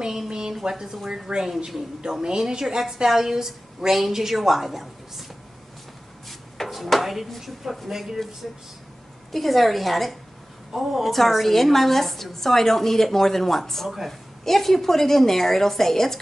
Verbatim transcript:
Domain mean? What does the word range mean? Domain is your x values, range is your y values. So why didn't you put negative six? Because I already had it. Oh, okay. It's already so in my list, so I don't need it more than once. Okay. If you put it in there, it'll say it's